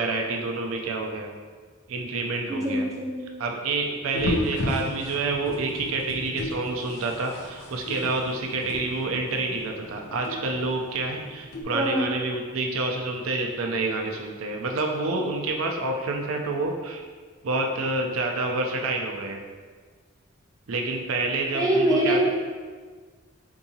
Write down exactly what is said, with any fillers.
Variety दोनों में क्या हो गया, इंक्रीमेंट हो गया। अब एक पहले एक आदमी जो है वो एक ही कैटेगरी के सॉन्ग सुनता था, उसके अलावा दूसरी कैटेगरी में वो एंटर ही नहीं करता था। आजकल लोग क्या है, पुराने गाने भी उतने ही चाव से सुनते हैं जितना नए गाने सुनते हैं। मतलब वो उनके पास ऑप्शंस हैं तो वो बहुत ज़्यादा वर्सेटाइल हो गए हैं। लेकिन पहले जब वो क्या